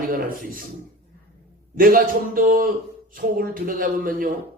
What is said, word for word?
발견할 수 있습니다. 내가 좀 더 속을 들여다보면요,